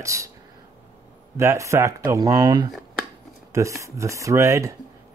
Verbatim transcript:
that fact alone, the the thread